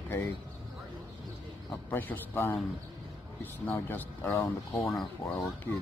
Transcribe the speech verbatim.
Okay, a precious time is now just around the corner for our kids.